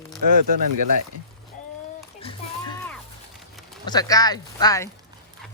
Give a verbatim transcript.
เออตัวนั้นก็ได้เออแซ่บมาสักกายตาย